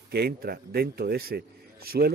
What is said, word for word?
que entra dentro de ese suelo